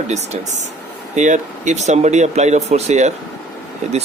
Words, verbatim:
distance. Here if somebody applied a force here, this